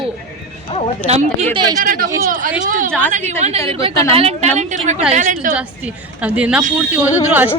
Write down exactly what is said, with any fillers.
ನಮ್ಗಿಂತ ಎಷ್ಟು ಜಾಸ್ತಿ ಜಾಸ್ತಿ ನಾವು ದಿನ ಪೂರ್ತಿ ಓದಿದ್ರು ಅಷ್ಟು